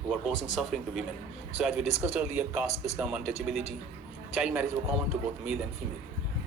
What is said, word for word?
who are causing suffering to women. So as we discussed earlier, caste, discrimination, untouchability, child marriage were common to both male and female.